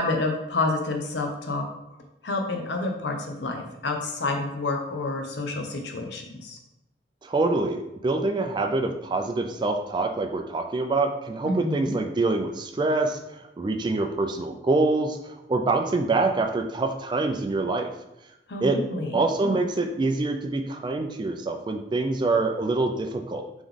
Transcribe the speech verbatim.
habit of positive self-talk help in other parts of life outside of work or social situations? Totally. Building a habit of positive self-talk, like we're talking about, can help with things like dealing with stress, reaching your personal goals, or bouncing back after tough times in your life. Oh, It really? also makes it easier to be kind to yourself when things are a little difficult.